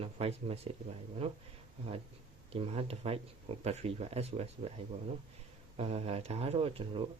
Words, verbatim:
device message တွေပါနော်ဒီမှာ device battery ပါ S O S ပဲအဲ့ပေါ့နော်အဲဒါကတော့ကျွန်တော်တို့